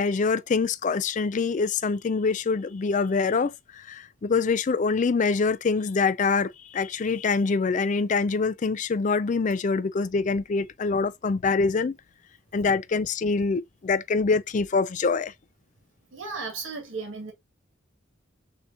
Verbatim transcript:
Measure things constantly is something we should be aware of, because we should only measure things that are actually tangible, and intangible things should not be measured because they can create a lot of comparison, and that can steal that can be a thief of joy. Yeah, absolutely. I mean,